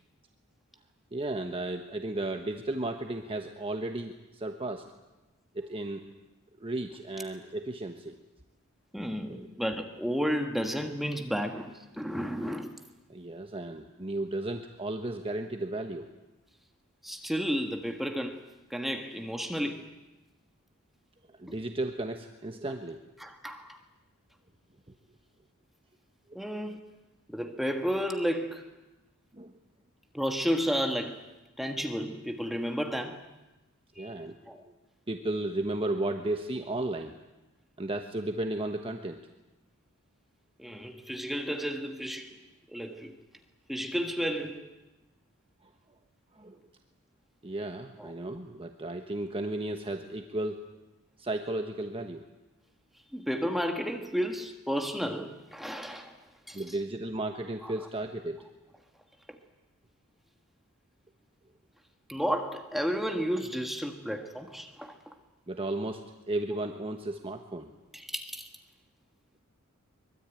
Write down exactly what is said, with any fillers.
Yeah, and I, I think the digital marketing has already surpassed it in reach and efficiency. Hmm, but old doesn't means bad. Yes, and new doesn't always guarantee the value. Still, the paper can connect emotionally. Digital connects instantly. Mm, but the paper, like brochures, are like tangible. People remember them. Yeah, and people remember what they see online, and that's too depending on the content. Mm, physical touch is the physical, like physical value. Yeah, I know, but I think convenience has equal psychological value. Paper marketing feels personal. The digital marketing feels targeted. Not everyone use digital platforms. But almost everyone owns a smartphone.